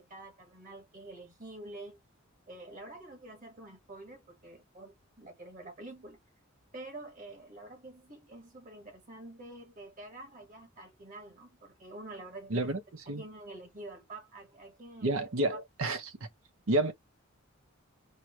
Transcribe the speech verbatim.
cada cardenal que es elegible. Eh, la verdad que no quiero hacerte un spoiler porque vos la querés ver la película, pero eh, la verdad que sí es súper interesante, te, te agarra ya hasta el final, ¿no? Porque uno la verdad que la verdad, a sí. quién han elegido al Papa, a, a quién han ya, elegido ya, al Papa. ya, me,